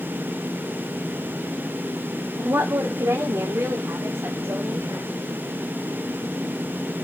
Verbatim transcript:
And what more could any man really have except his own interest?